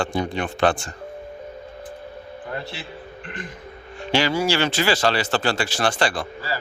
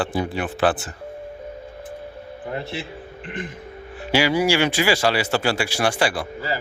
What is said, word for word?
ostatnim dniu w pracy. Powiem ci... Nie, nie wiem czy wiesz, ale jest to piątek trzynastego. Wiem.